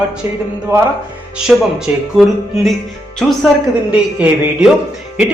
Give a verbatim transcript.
చేయడం ద్వారా శుభం చేకూరుతుంది. చూసారు కదండి ఈ వీడియో.